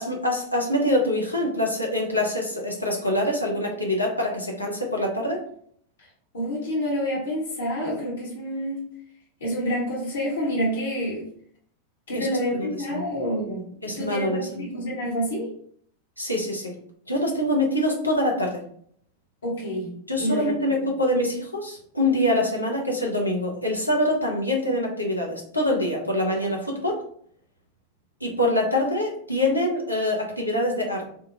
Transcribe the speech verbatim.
¿Has, has metido a tu hija en, clase, en clases extraescolares, alguna actividad para que se canse por la tarde? Oye, no lo había pensado, creo que es un, es un gran consejo. Mira que, que no lo Es había chulísimo. pensado. Es ¿Tú tienes a tus malísimo. hijos en algo así? Sí, sí, sí. Yo los tengo metidos toda la tarde. Ok, Yo y por solamente ejemplo, me ocupo de mis hijos un día a la semana, que es el domingo. El sábado también tienen actividades, todo el día. Por la mañana fútbol y por la tarde tienen eh, actividades de arte.